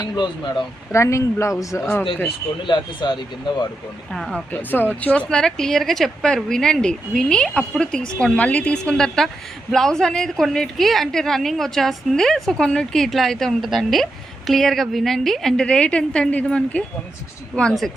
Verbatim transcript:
Running blouse madam, running blouse. Okay తీసుకోండి, లేకపోతే sorry కింద వాడుకోండి. ఓకే సో చూస్తున్నారా, క్లియర్ గా చెప్పారు, వినండి, విని అప్పుడు తీసుకోండి. మళ్ళీ తీసుకున్న తర్వాత బ్లౌజ్ అనేది కొన్నిటికి అంటే రన్నింగ్ వచ్చేస్తుంది, సో కొన్నిటికి ఇట్లా అయితే ఉంటుందండి. క్లియర్ గా వినండి. అండ్ రేట్ ఎంత అండి ఇది మనకి? One sixty.